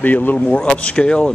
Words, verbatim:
be a little more upscale.